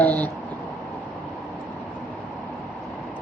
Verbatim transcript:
Uh,